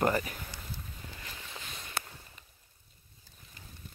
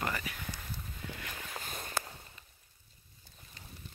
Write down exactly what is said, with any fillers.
but